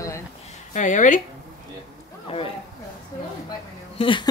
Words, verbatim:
Alright, y'all ready? Yeah. Alright.